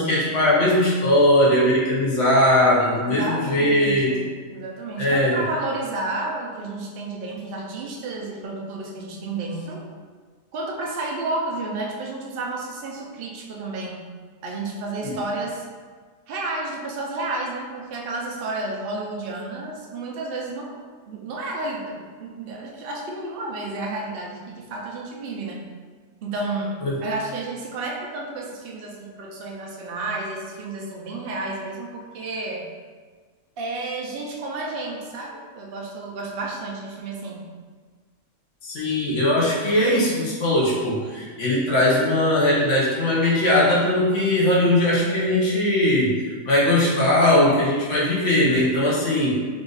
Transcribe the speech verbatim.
Que é tipo a mesma história, americanizada, do mesmo jeito. Exatamente, exatamente. Tanto para É, valorizar o que a gente tem de dentro, os artistas e produtores que a gente tem dentro, quanto para sair do óbvio, né? Tipo, a gente usar nosso senso crítico também. A gente fazer sim. histórias reais, de pessoas reais, né? Porque aquelas histórias hollywoodianas, muitas vezes não, não é a realidade. Acho que nenhuma vez é a realidade que de fato a gente vive, né? Então, Pois eu é. acho que a gente se conecta tanto com esses filmes, assim, de produções nacionais, esses filmes, assim, bem reais mesmo, porque é gente como a gente, sabe? Eu gosto, eu gosto bastante de filme assim. Sim, eu acho que é isso que você falou, tipo, ele traz uma realidade que não é mediada pelo que Hollywood acha que a gente vai gostar ou que a gente vai viver, né? Então, assim,